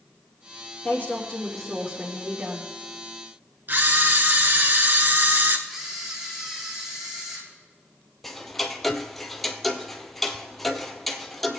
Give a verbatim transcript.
Baste often with the sauce when nearly done.